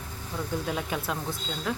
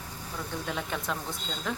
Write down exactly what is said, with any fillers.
ಹೊರಗಲ್ದೆಲ್ಲ ಕೆಲಸ ಮುಗಿಸ್ಕೊಂಡು